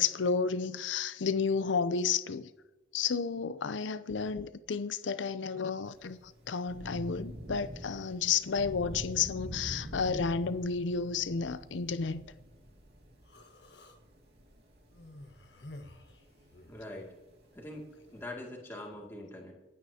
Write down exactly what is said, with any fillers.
exploring the new hobbies too. So I have learned things that I never thought I would, but uh, just by watching some uh, random videos in the internet. Right. I think that is the charm of the internet.